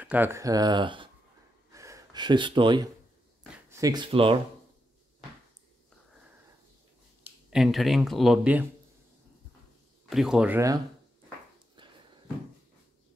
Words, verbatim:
как э, шестой, sixth floor, entering, lobby, прихожая,